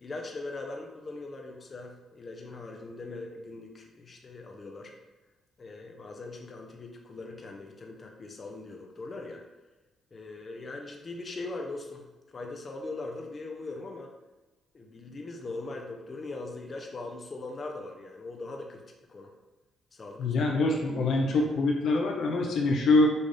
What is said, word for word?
İlaçla beraber mi kullanıyorlar yoksa ilacın haricinde mi günlük işte alıyorlar? Ee, bazen çünkü antibiyotik kullanırken de vitamin takviyesi alın diyor doktorlar ya. Ee, yani ciddi bir şey var dostum. Fayda sağlıyorlardır diye umuyorum ama bildiğimiz normal doktorun yazdığı ilaç bağımlısı olanlar da var yani. O daha da kritik bir konu. Sağlık. Yani dostum olayın çok boyutları var ama senin şu